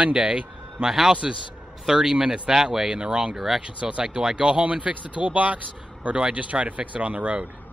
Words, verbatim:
Monday, my house is thirty minutes that way in the wrong direction. So it's like, do I go home and fix the toolbox, or do I just try to fix it on the road?